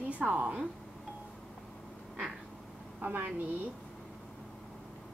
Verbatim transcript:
ที่สองอ่ะประมาณนี้